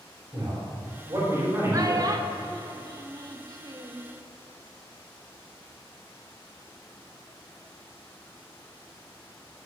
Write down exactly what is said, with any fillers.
Well, what were you running for?